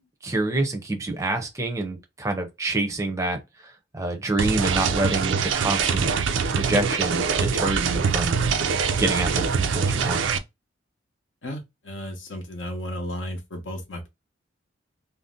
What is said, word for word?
curious and keeps you asking and kind of chasing that uh, dream and not letting the constant rejection deter you from getting after the things that you want. Yeah, uh, it's something that I want to align for both my